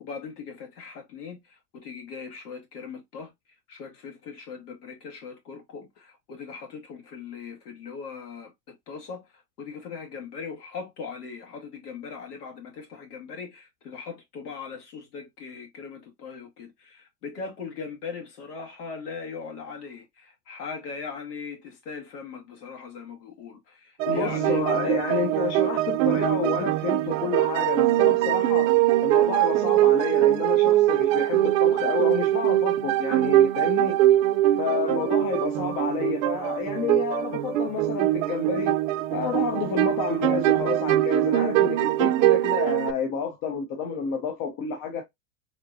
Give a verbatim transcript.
وبعدين تيجي فاتحها اتنين، وتيجي جايب شوية كريمة طهي، شوية فلفل، شوية بابريكا، شوية كركم، وتيجي حاططهم في اللي في اللي هو الطاسة، وتيجي فاتح الجمبري وحاطه عليه، حاطط الجمبري عليه. بعد ما تفتح الجمبري تيجي حاطه بقى على الصوص ده، ك- كريمة الطهي وكده. بتاكل جمبري بصراحة لا يعلى عليه، حاجة يعني تستاهل فمك بصراحة زي ما بيقولوا بص، يعني. هو يعني انت شرحت الطريقه وانا فهمت كل حاجه، بس انا بصراحه الموضوع هيبقى صعب عليا، لان انا شخص مش بيحب الطبخ قوي ومش بعرف اطبخ يعني، فاهمني؟ فالموضوع هيبقى صعب عليا، فيعني انا بفضل مثلا في الجمبري اروح اخده في المطعم جاهز وخلاص على الجاهز. انا عارف ان في البيت كده كده هيبقى افضل، وانت ضامن النظافه وكل حاجه.